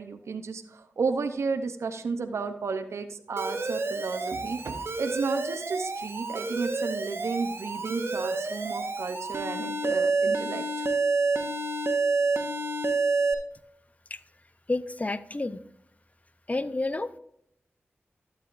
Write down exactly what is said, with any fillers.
You can just overhear discussions about politics, arts, or philosophy. It's not just a street, I think it's a living, breathing classroom of culture and uh, intellect. Exactly. And you know,